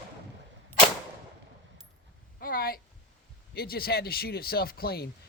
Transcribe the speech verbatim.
All right, it just had to shoot itself clean.